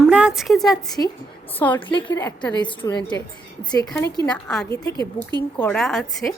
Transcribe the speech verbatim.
আমরা আজকে যাচ্ছি সল্টলেকের একটা রেস্টুরেন্টে, যেখানে কিনা আগে থেকে বুকিং করা আছে।